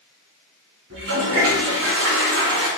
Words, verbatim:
(no speech)